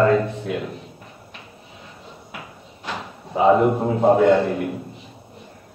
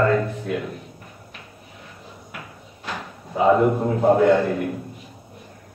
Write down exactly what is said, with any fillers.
Excel তাহলেও তুমি পাবে অ্যানিলিন।